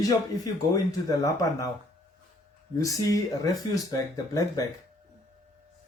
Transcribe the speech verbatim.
Bishop, if you go into the Lapa now, you see refuse bag, the black bag.